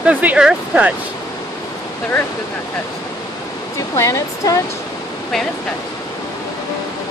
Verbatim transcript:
Does the Earth touch? The Earth does not touch. Do planets touch? Planets touch.